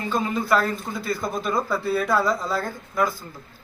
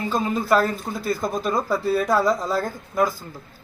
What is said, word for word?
ఇంకా ముందుకు సాగించుకుంటూ తీసుకుపోతారు. ప్రతి ఏటా అలా అలాగే నడుస్తుంది.